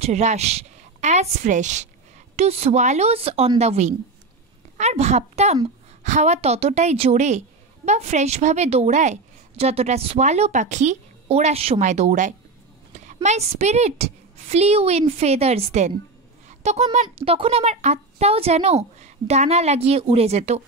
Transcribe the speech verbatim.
rush as fresh to swallows on the wing. আর ভাবতাম হাওয়া ততটাই জোরে বা ফ্রেশভাবে দৌড়ায় যতটা সোয়ালো পাখি ওড়ার সময় দৌড়ায়। মাই স্পিরিট ফ্লিউ ইন ফেদার্স দেন, তখন তখন আমার আত্মাও যেন ডানা লাগিয়ে উড়ে যেত।